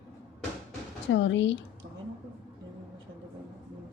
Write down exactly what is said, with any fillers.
Sorry.